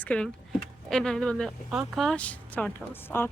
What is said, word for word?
screen. And I வந்து Akash chat house